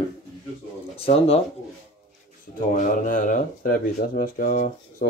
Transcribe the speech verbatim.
Sen då så tar jag den här träbiten som jag ska så